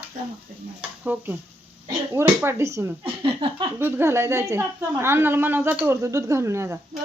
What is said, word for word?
हो की उरक पाठ दिशी दूध घालायला जायचंय. अन्नाला म्हणावं जातो दूध घालून या.